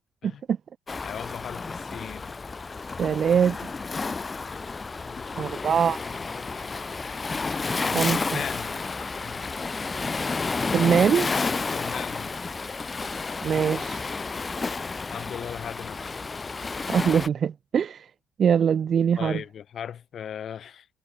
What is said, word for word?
حيوان بحرف السين. تلاتة، أربعة، خمسة. سمان. سمان. سمان اه. ماشي. الحمد لله لحد ما. الحمد لله. يلا اديني حرف. طيب بحرف آه،